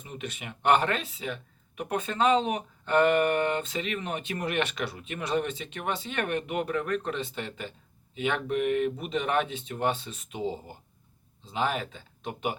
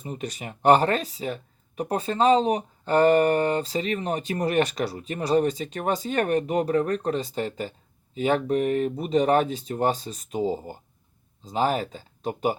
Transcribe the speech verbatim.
внутрішня агресія, то по фіналу е, все рівно, ті, я ж кажу, ті можливості, які у вас є, ви добре використаєте, і якби буде радість у вас із того. Знаєте? Тобто